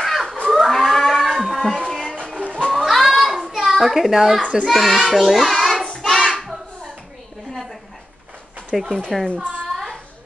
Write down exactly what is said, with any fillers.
Okay, now it's just getting silly. Taking turns.